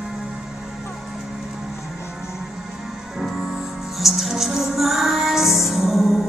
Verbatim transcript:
Lost touch with my soul.